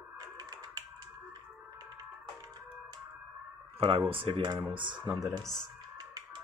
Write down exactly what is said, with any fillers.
But I will save the animals nonetheless.